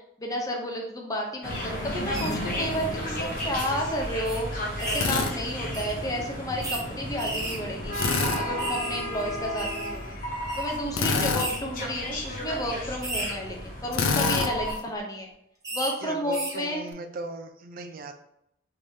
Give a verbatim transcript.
बिना सर बोले तो तुम बात ही मत करो। तभी मैं सोचती हूँ कई बार कि तुम लोग क्या कर रहे हो? ऐसे काम नहीं होता है, फिर ऐसे तुम्हारी कंपनी भी आगे नहीं बढ़ेगी अगर तुम अपने एम्प्लॉयज़ का साथ नहीं दोगे। तो मैं दूसरी जॉब ढूँढ रही हूँ, उसमें वर्क फ्रॉम होम है लेकिन, पर उसका भी एक अलग ही कहानी है। वर्क यार from work home from home में में तो नहीं यार,